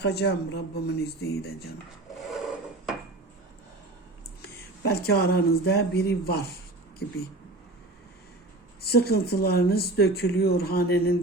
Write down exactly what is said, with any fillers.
Bakacağım Rabbimin izniyle canım. Belki aranızda biri var gibi. Sıkıntılarınız dökülüyor hanenin